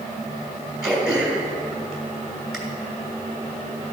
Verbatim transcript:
(no speech)